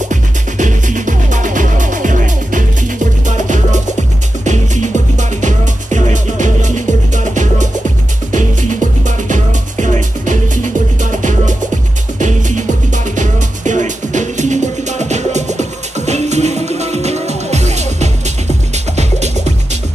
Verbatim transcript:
(no speech)